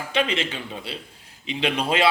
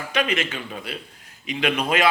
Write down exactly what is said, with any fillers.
சட்டம் இருக்கின்றது. இந்த நோயா